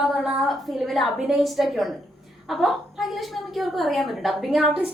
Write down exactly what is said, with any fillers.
ഫിലിമിൽ അഭിനയിച്ചിട്ടൊക്കെ ഉണ്ട്. അപ്പോൾ ഭാഗ്യലക്ഷ്മി അമ്മയ്ക്ക് അവർക്ക് അറിയാൻ പറ്റും, ഡബ്ബിങ് ആർട്ടിസ്റ്റ്